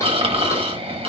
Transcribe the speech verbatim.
(no speech)